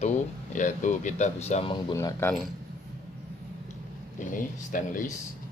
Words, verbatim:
Itu yaitu kita bisa menggunakan ini stainless